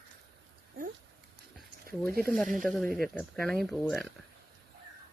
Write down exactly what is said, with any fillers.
ചോദിച്ചിട്ടും പറഞ്ഞിട്ടൊക്കെ video എടുത്ത് പിണങ്ങി പോവുകയാണ്.